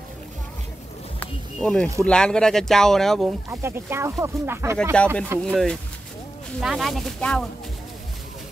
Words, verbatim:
โอ้เลยคุณร้านก็ได้กระเจ้านะครับผมอาจจะกระเจ้าคุณร้านได้กระเจ้าเป็นถุงเลยคุณร้านได้กระเจ้า